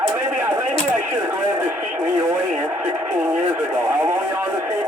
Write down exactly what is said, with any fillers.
I, maybe, I, maybe I should have grabbed a seat in the audience sixteen years ago. How long are you on the seat?